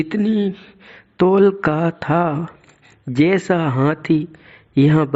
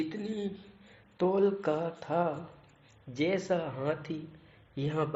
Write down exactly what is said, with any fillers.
इतनी तौल का था जैसा हाथी यहाँ